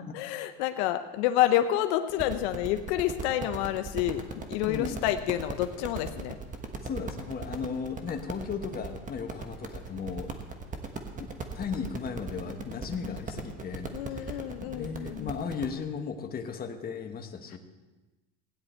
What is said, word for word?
なんかで、まあ、旅行どっちなんでしょうね。ゆっくりしたいのもあるし、いろいろしたいっていうのもどっちもですね。そうなんですよ。ほらあの、ね、東京とか、まあ、横浜とかもうタイに行く前までは馴染みがありすぎて、うんうんうん、でまあ、会う友人ももう固定化されていましたし、